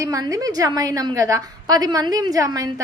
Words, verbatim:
పది మంది జమ అయినాం కదా, పది మంది జమ అయిన